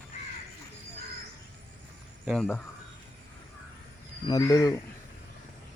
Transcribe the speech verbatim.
വേണ്ട നല്ലൊരു